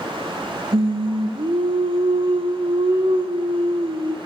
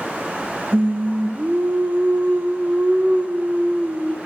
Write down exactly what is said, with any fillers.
(no speech)